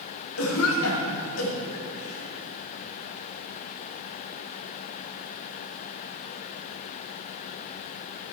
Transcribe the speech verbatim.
(no speech)